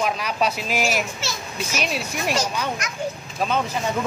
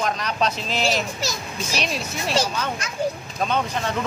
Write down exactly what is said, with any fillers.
Warna apa sini? Di sini, di sini nggak mau. Nggak mau di sana duduk.